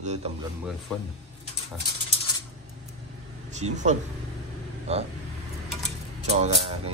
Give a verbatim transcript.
rơi tầm gần mười phân, chín phân đó, cho ra